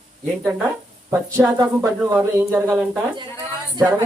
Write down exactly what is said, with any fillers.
ఏంటంట? పశ్చాత్తాపం పడిన వారిలో ఏం జరగాలంట? జరగాలి.